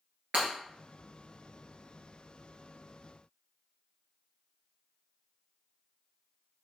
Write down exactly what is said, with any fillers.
(no speech)